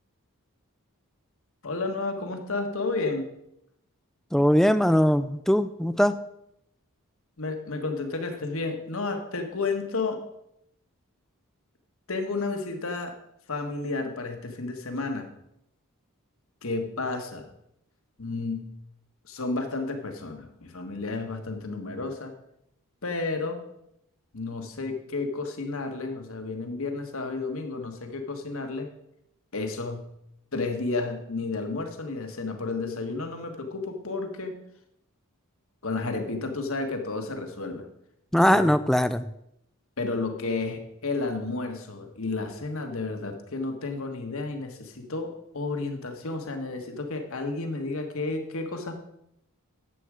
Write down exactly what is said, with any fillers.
Hola Noah, ¿cómo estás? ¿Todo bien? Todo bien, mano. ¿Tú? ¿Cómo estás? Me, me contenta que estés bien. Noah, te cuento, tengo una visita familiar para este fin de semana. ¿Qué pasa? Mm, son bastantes personas. Mi familia es bastante numerosa, pero no sé qué cocinarles. O sea, vienen viernes, sábado y domingo, no sé qué cocinarles esos tres días ni de almuerzo ni de cena. Por el desayuno no me preocupo porque con las arepitas tú sabes que todo se resuelve. Ah, no, Pero, claro. pero lo que es el almuerzo y la cena, de verdad que no tengo ni idea y necesito orientación. O sea, necesito que alguien me diga qué, qué cosa.